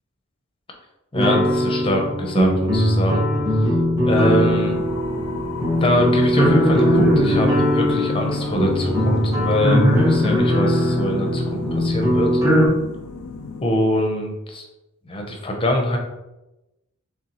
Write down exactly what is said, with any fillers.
Ja, das ist stark gesagt, muss ich sagen. Ähm, Da gebe ich dir auf jeden Fall den Punkt. Ich habe wirklich Angst vor der Zukunft, weil wir wissen ja nicht, was so in der Zukunft passieren wird. Und ja, die Vergangenheit.